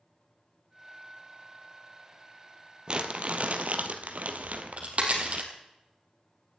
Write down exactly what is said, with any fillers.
(no speech)